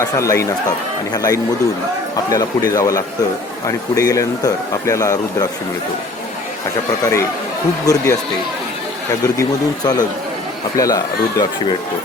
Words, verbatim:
अशा लाईन असतात आणि ह्या लाईनमधून आपल्याला पुढे जावं लागतं आणि पुढे गेल्यानंतर आपल्याला रुद्राक्ष मिळतो. अशा प्रकारे खूप गर्दी असते. त्या गर्दीमधून चालत आपल्याला रुद्राक्ष भेटतो.